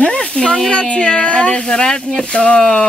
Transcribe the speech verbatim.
Congrats ya. Ada suratnya tuh.